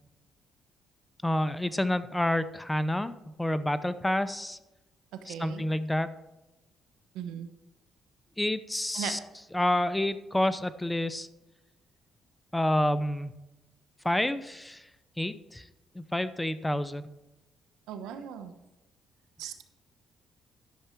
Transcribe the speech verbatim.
Uh, it's an arcana or a battle pass, something Okay. like that. Mm-hmm. And It's that, uh, it costs at least um five, eight, five to eight thousand. oh wow.